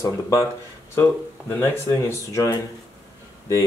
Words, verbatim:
on the back. So the next thing is to join the